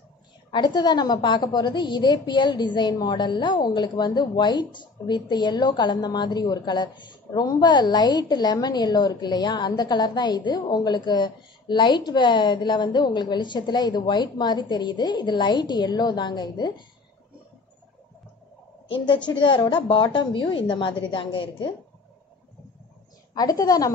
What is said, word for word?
அடுத்ததாக நம்ம பார்க்க போகிறது இதே பிஎல் டிசைன் மாடலில் உங்களுக்கு வந்து ஒயிட் வித் எல்லோ கலந்த மாதிரி ஒரு கலர், ரொம்ப லைட் லெமன் எல்லோ இருக்கு இல்லையா, அந்த கலர் தான் இது. உங்களுக்கு லைட் இதில் வந்து உங்களுக்கு வெளிச்சத்தில் இது ஒயிட் மாதிரி தெரியுது, இது லைட் எல்லோ தாங்க இது. இந்த சுடிதாரோட பாட்டம் வியூ இந்த மாதிரி தாங்க இருக்குது. அடுத்ததாக நம்ம